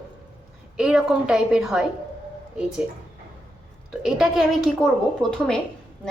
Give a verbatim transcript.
এই রকম টাইপের হয়, এই যে। তো এটাকে আমি কি করব, প্রথমে